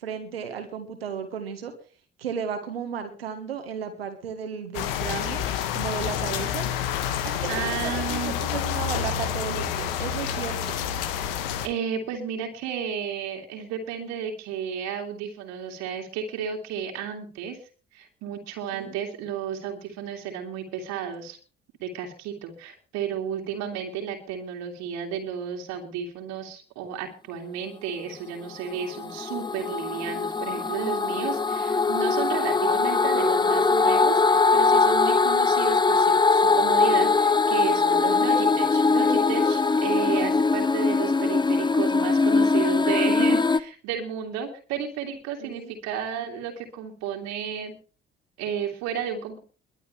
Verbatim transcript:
frente al computador con eso, que le va como marcando en la parte del, del cráneo, como de la cabeza. Eso me parece que Ah, es una bala patológica, eso es cierto. Eh, pues mira que es depende de qué audífonos, o sea, es que creo que antes, mucho Sí. antes, los audífonos eran muy pesados de casquito, pero últimamente la tecnología de los audífonos o actualmente eso ya no se ve, son súper livianos. Por ejemplo, los míos no son relativamente de los más nuevos, pero sí son muy conocidos por su, su comodidad, que son los Logitech. Logitech eh, hace parte de los periféricos más conocidos de, del mundo. Periférico Sí. significa lo que compone eh, fuera de un computador.